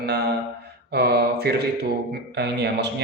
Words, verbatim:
Karena uh, virus itu uh, ini ya, maksudnya